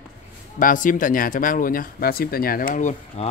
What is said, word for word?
Bao sim tại nhà cho bác luôn nhá, bao sim tại nhà cho bác luôn. Đó.